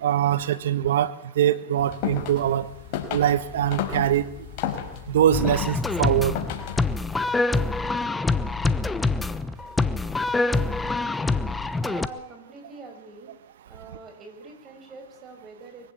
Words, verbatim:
uh, such in what they brought into our lives and carry those lessons forward. Yeah, completely agree. Uh, every friendships, uh, whether it